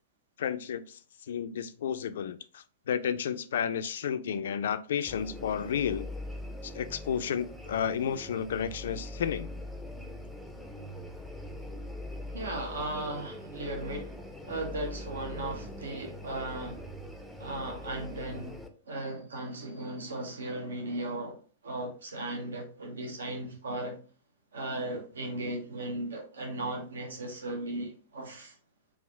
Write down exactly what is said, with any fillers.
Friendships seem disposable. The attention span is shrinking, and our patience for real exposure, uh, emotional connection is thinning. Yeah, uh, do you agree? Uh, that's one of the uh, uh, unintended uh, consequence social media ops and designed for uh, engagement and not necessarily of